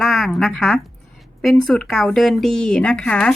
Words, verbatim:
ต่างนะคะเป็นสูตรเก่าเดินดีนะคะ